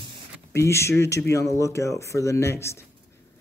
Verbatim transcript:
Be sure to be on the lookout for the next